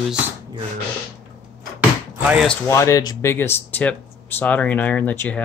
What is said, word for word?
Use your highest wattage, biggest tip soldering iron that you have.